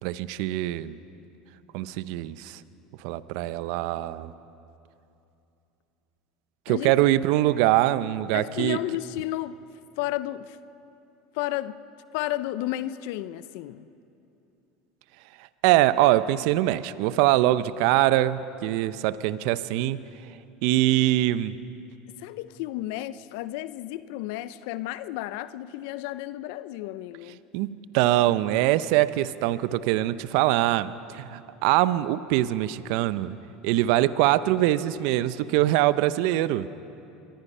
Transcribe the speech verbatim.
pra gente, como se diz, vou falar pra ela que eu gente, quero ir para um lugar, um lugar que... é um destino fora do, fora, fora do, do mainstream, assim. É, ó, eu pensei no México. Vou falar logo de cara, que sabe que a gente é assim. E... sabe que o México, às vezes ir pro México é mais barato do que viajar dentro do Brasil, amigo. Então, essa é a questão que eu tô querendo te falar. A, o peso mexicano, ele vale quatro vezes menos do que o real brasileiro.